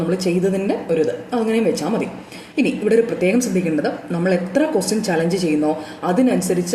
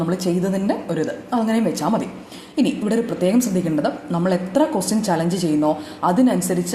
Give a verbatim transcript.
നമ്മൾ ചെയ്തതിൻ്റെ ഒരു ഇത് അങ്ങനെയും വെച്ചാൽ മതി. ഇനി ഇവിടെ ഒരു പ്രത്യേകം ശ്രദ്ധിക്കേണ്ടത്, നമ്മൾ എത്ര ക്വസ്റ്റ്യൻ ചലഞ്ച് ചെയ്യുന്നോ അതിനനുസരിച്ച്